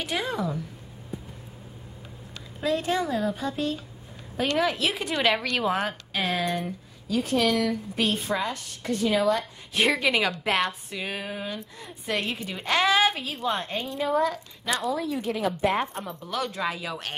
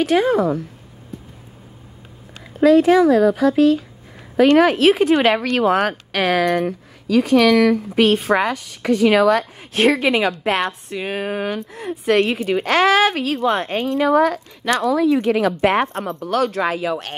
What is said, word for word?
Lay down. Lay down, little puppy. But you know what? You can do whatever you want, and you can be fresh, because you know what? You're getting a bath soon. So you can do whatever you want. And you know what? Not only are you getting a bath, I'm going to blow dry your ass.